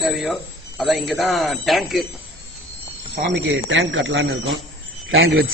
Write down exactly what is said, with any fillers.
தேவையோ அதான் இங்கே தான் டேங்க்கு சுவாமிக்கு டேங்க் கட்டலான்னு இருக்கோம். டேங்க் வச்சு